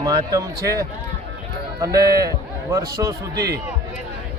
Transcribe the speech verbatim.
માતમ છે અને વર્ષો સુધી